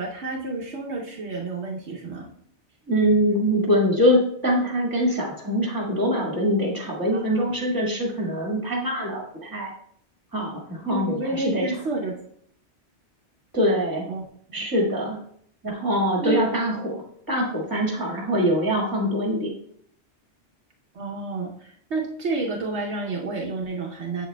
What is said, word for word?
他就是生着吃也没有问题是吗？嗯，不，你就当它跟小葱差不多吧。我觉得你得炒个一分钟，生着吃可能太辣了，不太好。然就后你还是微微是得炒。变色就行。对，哦，是的。然后都要大火，大火翻炒，然后油要放多一点。哦，那这个豆瓣酱也我也用那种邯郸